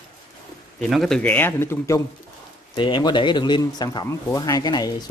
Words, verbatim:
Thì nó cái từ ghẻ thì nó chung chung. Thì em có để cái đường link sản phẩm của hai cái này